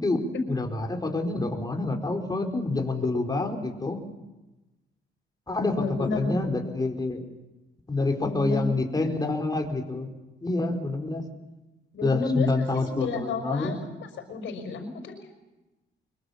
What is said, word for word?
Tapi udah nggak ada fotonya, udah kemana nggak tahu. Soalnya tuh zaman dulu banget itu. Ada foto-fotonya Bener-bener. dari dari foto yang di tenda gitu. Iya, benar-benar. Udah Udah sembilan belas tahun, masih sepuluh sembilan tahun tahun yang lalu. lalu, masa udah hilang fotonya?